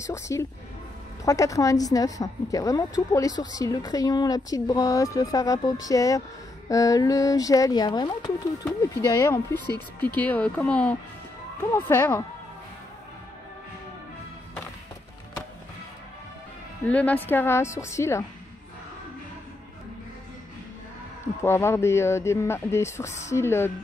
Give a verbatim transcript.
Sourcils, trois quatre-vingt-dix-neuf. Donc il y a vraiment tout pour les sourcils, le crayon, la petite brosse, le fard à paupières, euh, le gel, il y a vraiment tout, tout, tout. Et puis derrière, en plus, c'est expliqué euh, comment, comment faire. Le mascara sourcil. Pour avoir des, euh, des, des sourcils